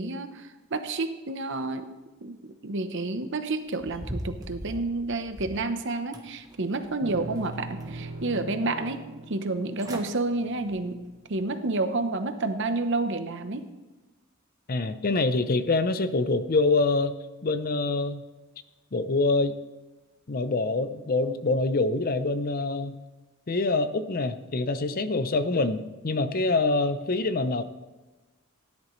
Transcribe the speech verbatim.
Ơ, bắp ship, ơ, về cái bắp ship, kiểu, làm thủ tục từ bên đây Việt Nam sang ấy, thì mất có nhiều không hả bạn? Như ở bên bạn ấy, thì thường những cái hồ sơ như thế này thì thì mất nhiều không và mất tầm bao nhiêu lâu để làm ấy? À, cái này thì thiệt ra nó sẽ phụ thuộc vô ờ, bên ờ, bộ ờ, nội bộ bộ bộ nội vụ với lại bên ờ, phía ờ, Úc nè, thì người ta sẽ xét hồ sơ của mình, nhưng mà cái ờ, phí để mà nộp